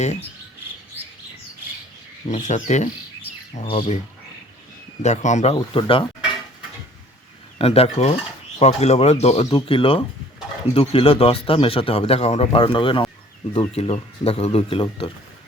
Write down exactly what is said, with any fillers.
মেশাতে হবে। দেখো আমরা উত্তরটা দেখো ক কিলো বলে দু কিলো দু কিলো দশটা মেশাতে হবে। দেখো আমরা বারো নব্বই দু কিলো, দেখো দু কিলো উত্তর।